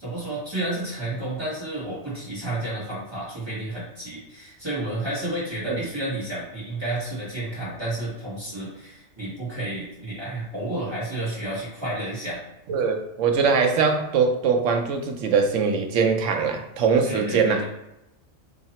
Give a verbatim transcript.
怎么说？虽然是成功，但是我不提倡这样的方法，除非你很急。所以我还是会觉得，诶，虽然你想你应该要吃的健康，但是同时你不可以，你哎，偶尔还是要需要去快乐一下。是，我觉得还是要多多关注自己的心理健康啦，同对时间啦。对对，